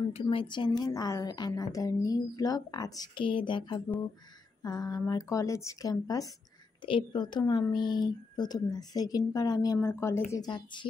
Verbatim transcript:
Welcome to my channel R another new vlog। আজকে দেখাবো আমার কলেজ ক্যাম্পাস। এই প্রথম আমি প্রথম না সেকেন্ড বার আমি আমার কলেজে যাচ্ছি।